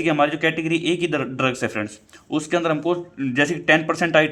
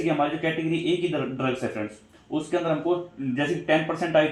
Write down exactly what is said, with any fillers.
कि हमारी जो कैटेगरी ए की ड्रग्स है फ्रेंड्स, उसके अंदर हमको जैसे टेन परसेंट आई